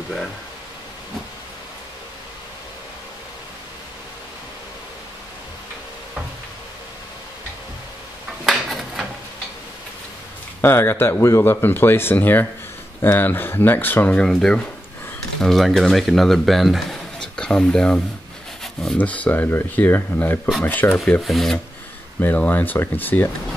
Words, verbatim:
bad. Alright, I got that wiggled up in place in here, and next one we're going to do is I'm going to make another bend to come down on this side right here, and I put my Sharpie up in there, made a line so I can see it.